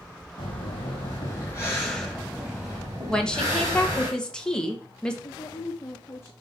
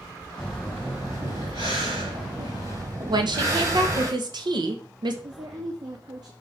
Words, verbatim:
When she came back with his tea, Miss